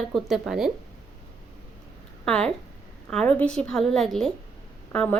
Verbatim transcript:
করতে পারেন। আর আরও বেশি ভালো লাগলে আমার